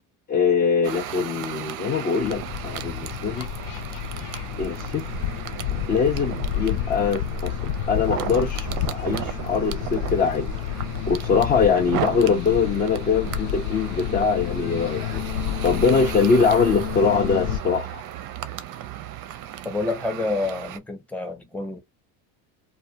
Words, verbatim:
آآ لكن زي ما باقول لك أنا بالنسبة لي الست لازم يبقى منفصل، أنا ما أقدرش أعيش في حر الصيف كده عادي، وبصراحة يعني باحمد ربنا إن أنا فاهم في تكييف بتاع يعني يعني ربنا يخلّيه اللي عمل الاختراع ده الصراحة. طب أقول لك حاجة ممكن ت تكون